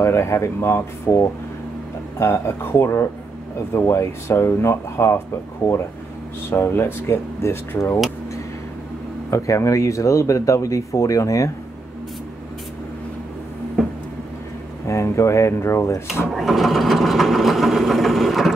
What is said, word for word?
I have it marked for uh, a quarter of the way, so not half but a quarter. So let's get this drilled. Okay, I'm going to use a little bit of W D forty on here and go ahead and drill this.